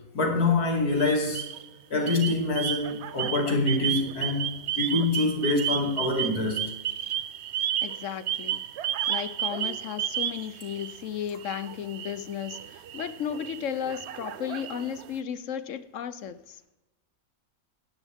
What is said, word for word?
But now I realize every stream has an opportunities and we could choose based on our interest. Exactly. Like commerce has so many fields, C A, banking, business, but nobody tell us properly unless we research it ourselves.